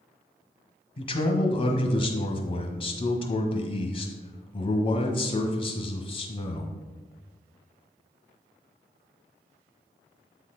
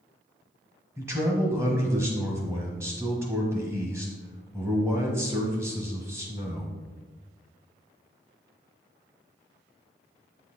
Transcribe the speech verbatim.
He traveled under this north wind, still toward the east, over wide surfaces of snow.